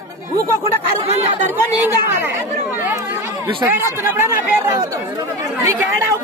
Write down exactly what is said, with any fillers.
ఊకోకుండా కరువు నీకు కావాలి.